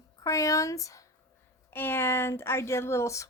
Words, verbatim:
crayons, and I did little